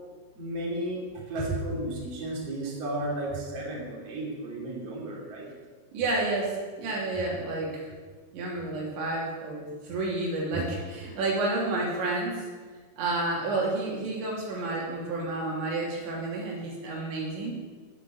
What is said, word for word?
many classical musicians they start like seven or eight or even younger, right? Yeah, yes. Yeah, yeah, yeah. Like younger, like five or three even. Like like one of my friends, uh well he he comes from a from a mariachi family and he's amazing.